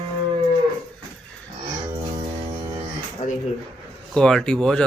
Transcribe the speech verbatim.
quality ਬਹੁਤ